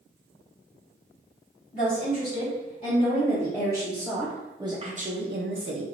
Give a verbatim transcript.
Thus interested, and knowing that the heir she sought was actually in the city,